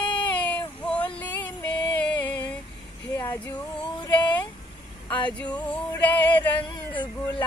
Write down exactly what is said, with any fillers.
होली में हे आजू रे आजू रे रंग गुलाल